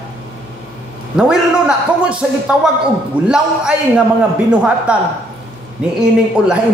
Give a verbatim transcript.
Nawilno na tungod sa gitawag og law-ay nga mga binuhatan ni ining ulahi